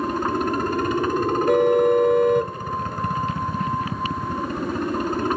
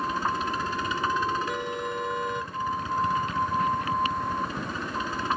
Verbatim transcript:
(no speech)